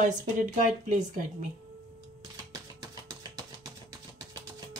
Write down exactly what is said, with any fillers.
Spirit guide, please guide me.